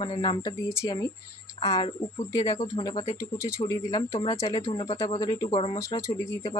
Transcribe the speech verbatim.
মানে নামটা দিয়েছি আমি। আর উপর দিয়ে দেখো ধনেপাতা একটু কুচি ছড়িয়ে দিলাম। তোমরা চাইলে ধনেপাতা বদলে একটু গরম মশলা ছড়িয়ে দিতে পারো।